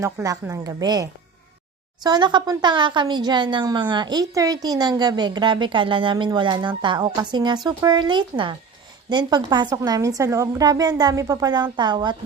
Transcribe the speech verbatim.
o'clock ng gabi. So, nakapunta nga kami dyan ng mga eight thirty ng gabi. Grabe, kala namin wala ng tao kasi nga super late na. Then, pagpasok namin sa loob, grabe, ang dami pa palang tao at